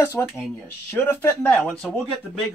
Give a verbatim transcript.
this one, and you should have fit in that one. So we'll get the big